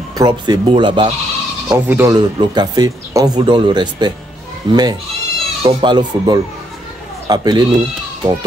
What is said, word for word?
propre, c'est beau là-bas. On vous donne le, le café, on vous donne le respect. Mais, quand on parle au football, appelez-nous tonton.